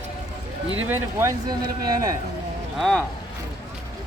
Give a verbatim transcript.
ഇരുപതിന് കോയിൻസ് തന്നിരിപ്പോ ഞാന് ആ